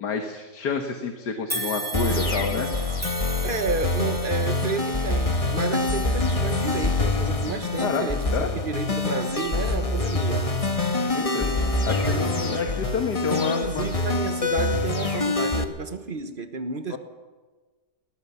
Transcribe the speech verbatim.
mais chance assim pra você conseguir uma coisa e tal, né? É, é preto tem. Mas aqui tem muita gente mais direito. A coisa que mais tem direito. Só que direito no Brasil, né? É a economia. Aqui, aqui também tem uma. Inclusive, na minha cidade tem uma faculdade de educação física. E tem muita.